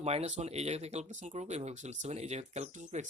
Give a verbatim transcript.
minus one এই জায়গা থেকে ক্যালকুলেশন করবো এবং সেভেন এই জায়গাতে ক্যালকুলেশন করে